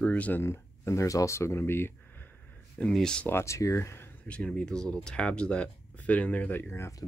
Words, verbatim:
screws in, and there's also going to be in these slots here, there's going to be those little tabs that fit in there that you're going to have to